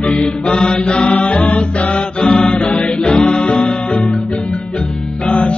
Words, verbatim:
Nirvana